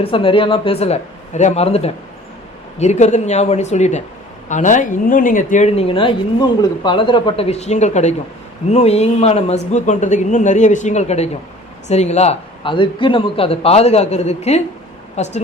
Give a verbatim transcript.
பெருசாக நிறையாலாம் பேசலை, நிறையா மறந்துட்டேன், இருக்கிறதுன்னு ஞாபகம் பண்ணி சொல்லிட்டேன். ஆனால் இன்னும் நீங்கள் தேடினீங்கன்னா இன்னும் உங்களுக்கு பலதரப்பட்ட விஷயங்கள் கிடைக்கும். இன்னும் ஈமானை மஸ்பூத் பண்ணுறதுக்கு இன்னும் நிறைய விஷயங்கள் கிடைக்கும். சரிங்களா? அதுக்கு நமக்கு அதை பாதுகாக்கிறதுக்கு ஃபஸ்ட்டு